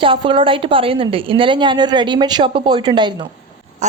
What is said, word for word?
സ്റ്റാഫുകളോടായിട്ട് പറയുന്നുണ്ട്. ഇന്നലെ ഞാനൊരു റെഡിമെയ്ഡ് ഷോപ്പ് പോയിട്ടുണ്ടായിരുന്നു.